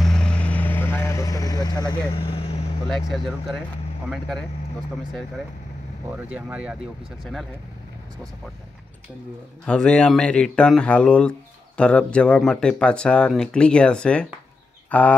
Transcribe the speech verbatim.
तो ना यार दोस्तों वीडियो अच्छा लगे तो लाइक शेयर ज़रूर करें, कमेंट करें, दोस्तों में शेयर करें और जो हमारी आदि ऑफिशियल चैनल है उसको सपोर्ट करें। હવે અમે રિટર્ન હાલોલ તરફ જવા માટે પાછા નીકળી ગયા છે। આ